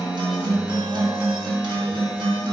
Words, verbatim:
(no speech)